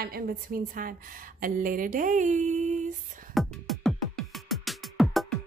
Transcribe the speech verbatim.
in between time, a later days.